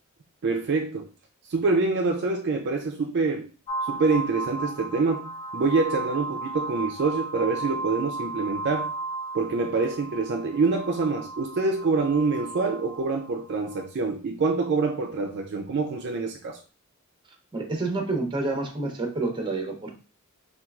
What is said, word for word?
Perfecto. Súper bien, Edward. Sabes que me parece súper, súper interesante este tema. Voy a charlar un poquito con mis socios para ver si lo podemos implementar, porque me parece interesante. Y una cosa más, ¿ustedes cobran un mensual o cobran por transacción? ¿Y cuánto cobran por transacción? ¿Cómo funciona en ese caso? Vale, esta es una pregunta ya más comercial, pero te la digo por qué.